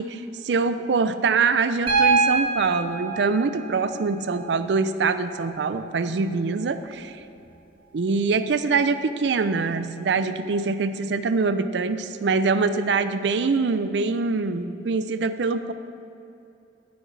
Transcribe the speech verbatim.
Se eu cortar, já estou em São Paulo, então é muito próximo de São Paulo, do estado de São Paulo, faz divisa. E aqui a cidade é pequena, a cidade aqui tem cerca de sessenta mil habitantes, mas é uma cidade bem, bem conhecida pelo